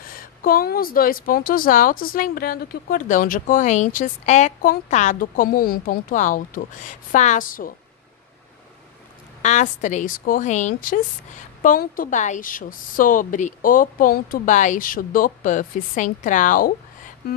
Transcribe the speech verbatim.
com os dois pontos altos, lembrando que o cordão de correntes é contado como um ponto alto. Faço as três correntes, ponto baixo sobre o ponto baixo do puff central,